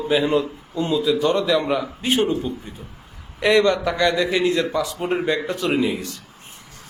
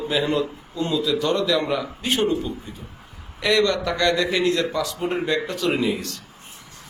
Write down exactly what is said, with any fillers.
মেহনত উম্মতের দরদে আমরা ভীষণ উপকৃত। এইবার তাকায় দেখে নিজের পাসপোর্টের ব্যাগটা চুরি নিয়ে গেছে।